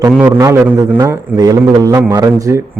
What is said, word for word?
தொண்ணூறு நாள் இருந்ததுன்னா இந்த எலும்புகள்லாம் மறைஞ்சு